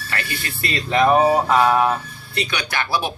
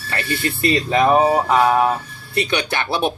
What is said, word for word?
ไก่ที่ซีดๆแล้วอ่าที่เกิดจากระบบ